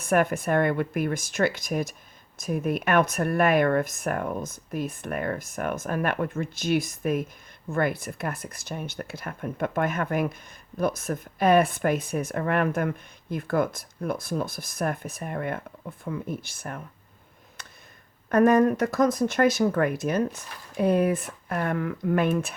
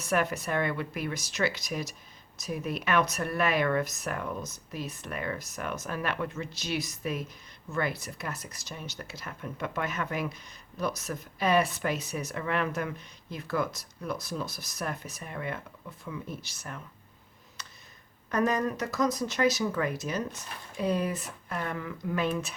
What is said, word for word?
surface area would be restricted to the outer layer of cells, this layer of cells, and that would reduce the rate of gas exchange that could happen. But by having lots of air spaces around them, you've got lots and lots of surface area from each cell. And then the concentration gradient is um, maintained